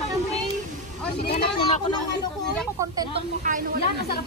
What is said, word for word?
Hindi na ako ng ano ko. Hindi ako kontentong makain. Wala na sarap.